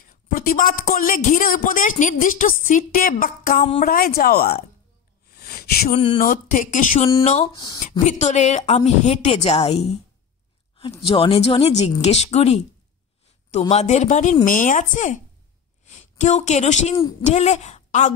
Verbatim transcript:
প্রতিবাদ করলে ঘিরে উপদেশ নির্দিষ্ট সিটে বা কামরায় যাওয়া। শূন্য থেকে শূন্য ভিতরে আমি হেঁটে যাই আর জনে জনে জিজ্ঞেস করি, তোমাদের বাড়ির মেয়ে আছে? কেউ কেরোসিন ঢেলে